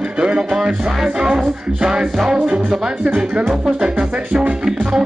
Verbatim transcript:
Hör noch mal Scheiß aus, Scheiß aus, du so meinst du, in der Luft versteckt das echt schon.